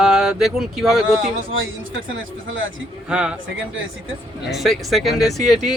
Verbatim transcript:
দেখুন কিভাবে গতি। আমরা সবাই ইন্সপেকশন স্পেশালে আছি। হ্যাঁ, সেকেন্ড এসিতে। সেকেন্ড এসি এটি